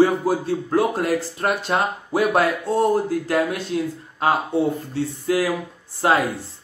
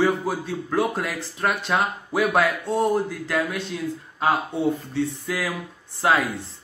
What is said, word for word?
We have got the block-like structure whereby all the dimensions are of the same size.